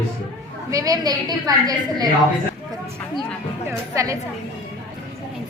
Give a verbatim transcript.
మేమేం నెగిటివ్ పని చేస్తలేదు సరే